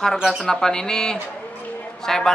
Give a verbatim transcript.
Harga senapan ini saya